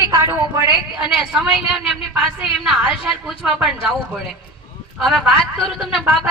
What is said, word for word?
કાઢવો પડે અને સમય ને એમની પાસે એમના હાલચાલ પૂછવા પણ જવું પડે. હવે વાત કરું તમને બાબા